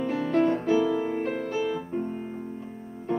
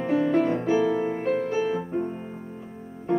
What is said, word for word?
(no speech)